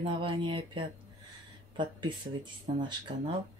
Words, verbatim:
Подписывайтесь на наш канал.